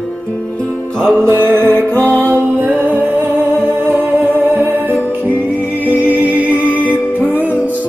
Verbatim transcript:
Kalle, kalle, 깊은 새